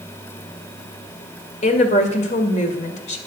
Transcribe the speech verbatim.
in the birth control movement, she